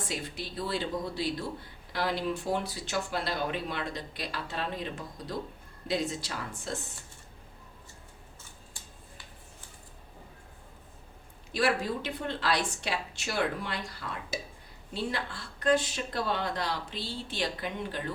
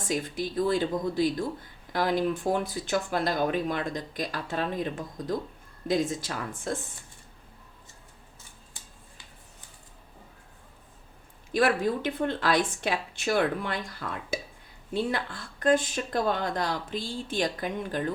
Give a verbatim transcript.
ಸೇಫ್ಟಿಗೂ ಇರಬಹುದು. ಇದು ನಿಮ್ಮ ಫೋನ್ ಸ್ವಿಚ್ ಆಫ್ ಬಂದಾಗ ಅವ್ರಿಗೆ ಮಾಡೋದಕ್ಕೆ ಆ ಥರನೂ ಇರಬಹುದು. There is a chances. Your beautiful ice captured my heart. ನಿನ್ನ ಆಕರ್ಷಕವಾದ ಪ್ರೀತಿಯ ಕಣ್ಗಳು